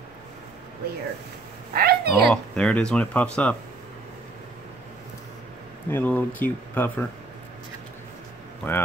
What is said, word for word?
Weird. Oh, there it is when it puffs up. And a little cute puffer. Wow.